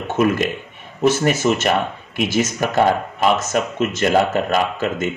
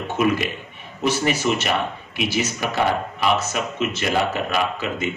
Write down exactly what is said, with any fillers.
खुल गए। उसने सोचा कि जिस प्रकार आग सब कुछ जलाकर राख कर देती